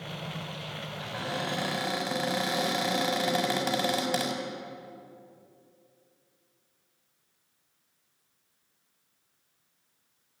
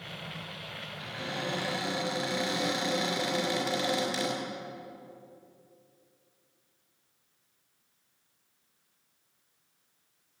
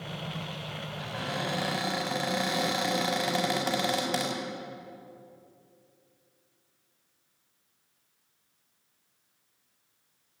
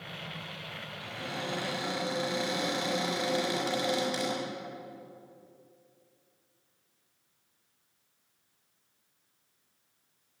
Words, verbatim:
(no speech)